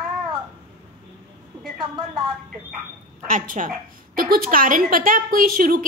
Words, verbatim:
दिसंबर last. अच्छा, तो कुछ कारण पता है आपको ये शुरू